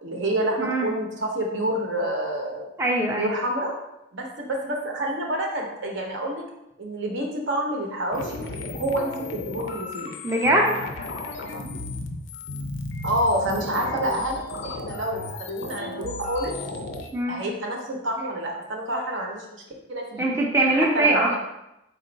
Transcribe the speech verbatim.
اللي هي لحمه إمم. تكون صافيه بيور أيوه، بيور أيوه. حمرا. بس بس بس خلّينا برّه كد يعني أقول لِك إن اللي بيدّي طعم للحواوشي هو أنتِ بتدّيه له فيه. بجد؟ آه، فمش عارفة بقى هل إحنا لو استغنينا عن الدهون خالص إمم. هيبقى نفس الطعم والّا لأ؟ بس أنا بصراحة أنا ما عنديش مشكلة فيه، أنتِ بتعمليه حتى إزاي لو أصلًا؟